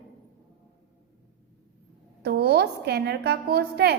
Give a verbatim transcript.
तो स्कैनर का कॉस्ट है